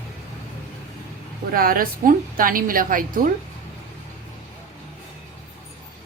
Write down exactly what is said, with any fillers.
ஒரு அரை ஸ்பூன் தனி மிளகாய் தூள்,